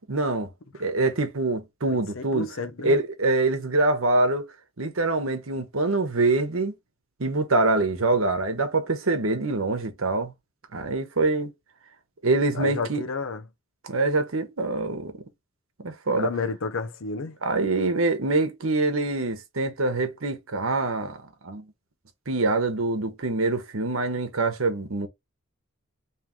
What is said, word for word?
Não, é, é tipo Foi tudo, cem por tudo. cento mesmo. Ele- é, eles gravaram literalmente um pano verde e botaram ali, jogaram. Aí dá pra perceber de longe e tal. Aí foi. Eles Aí meio já que. tira É, já tira. É a foda. meritocracia, né? Aí me- meio que eles tentam replicar as piadas do, do primeiro filme, mas não encaixa. mu-